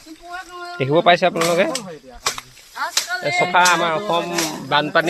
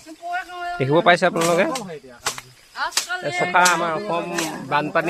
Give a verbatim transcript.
দেখিব পাইছে আপোনালোকে চফা আমাৰ অসম বানপানী